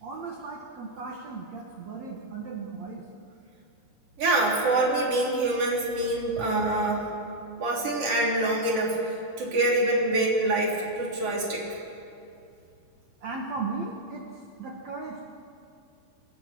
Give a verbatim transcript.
Almost like compassion gets buried under noise. Yeah, for me, being humans mean uh, pausing and long enough to care even when life too joystick. And for me, it's the courage